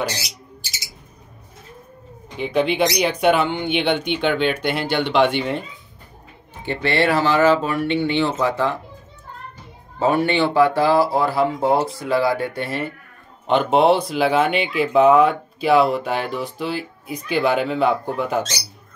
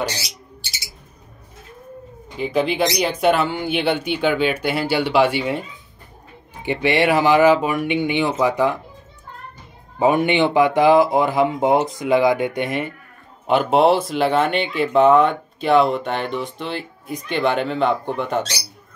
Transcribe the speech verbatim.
है कि कभी कभी अक्सर हम ये गलती कर बैठते हैं जल्दबाजी में कि पैर हमारा बॉन्डिंग नहीं हो पाता बाउंड नहीं हो पाता और हम बॉक्स लगा देते हैं। और बॉक्स लगाने के बाद क्या होता है दोस्तों, इसके बारे में मैं आपको बताता हूँ।